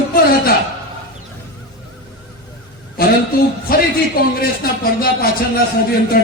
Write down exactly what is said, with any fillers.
ઉપર હતા, પરંતુ ફરીથી કોંગ્રેસના પડદા પાછળના ષડયંત્ર